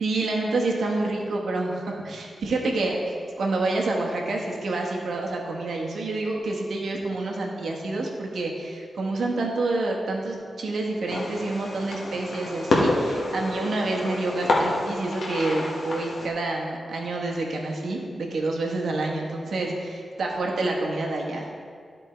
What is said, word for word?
Sí, la neta sí está muy rico, pero fíjate que cuando vayas a Oaxaca, si es que vas y pruebas la comida y eso, yo digo que sí te lleves como unos antiácidos, porque como usan tanto, tantos chiles diferentes y un montón de especias y así, a mí una vez me dio gastritis y eso que voy cada año desde que nací, de que dos veces al año, entonces está fuerte la comida de allá.